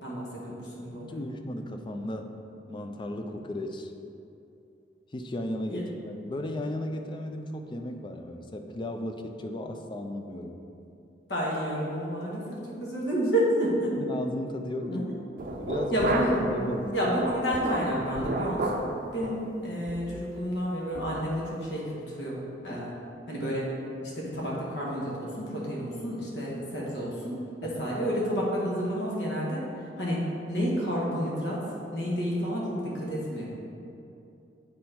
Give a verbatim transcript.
bahsediyormuşsun gibi oldu. Uyuşmadı kafamda mantarlı kokoreç. Hiç yan yana Ye- getirmedim. Böyle yan yana getiremediğim çok yemek var. Yani. Mesela pilavla ketçabı asla anlamıyorum. Ben yiyorum bunu maalesef. Çok özür dilerim. Ağzının tadı yok Hı gibi. hı. Biraz Ya ben, ya bu neden kaynaklandı biliyor musun? Benim eee çocukluğumdan beri böyle annem de çok şey tutturuyor. Eee, hani böyle işte bir tabakta karbonhidrat olsun, protein olsun, işte sebze olsun vesaire. Öyle tabaklar hazırlamaz genelde. Hani neyi karbonhidrat, neyi değil falan çok dikkat etmiyor.